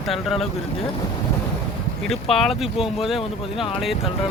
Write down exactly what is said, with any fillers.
தள்ளுற அளவுக்கு இருக்குது. இடுப்பாலத்துக்கு போகும்போதே வந்து பார்த்திங்கன்னா ஆளையே தள்ளுற